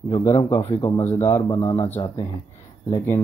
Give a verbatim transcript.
जो गर्म कॉफ़ी को मज़ेदार बनाना चाहते हैं लेकिन